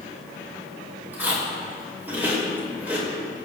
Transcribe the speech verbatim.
(no speech)